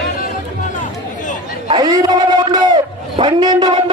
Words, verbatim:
ఐదవ రౌండ్ పన్నెండు వందల